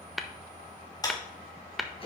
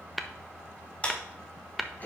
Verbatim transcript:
(no speech)